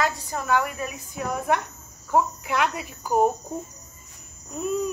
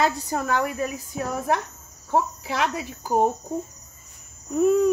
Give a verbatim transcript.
Tradicional e deliciosa cocada de coco. Hum.